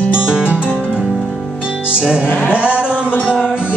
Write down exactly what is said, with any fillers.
Said Adam McCarthy.